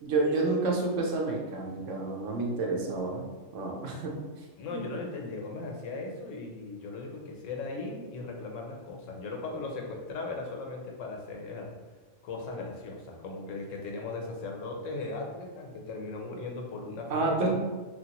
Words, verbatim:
Yo, yo nunca supe esa mecánica, no, no me interesaba. No. No, yo no lo entendí cómo se hacía eso y yo lo único que hacía era ir y reclamar las cosas. Yo lo, cuando lo secuestraba era solamente para hacer cosas graciosas, como que el que tenemos de sacerdote de África que terminó muriendo por una Ah, flecha. tú,